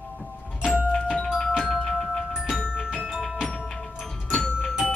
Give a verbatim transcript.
(no speech)